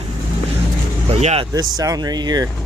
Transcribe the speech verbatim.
But yeah, this sound right here.